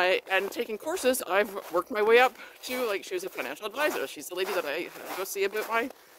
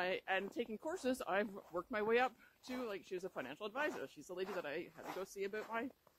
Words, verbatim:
I, and taking courses, I've worked my way up to, like, she was a financial advisor. She's the lady that I go see about my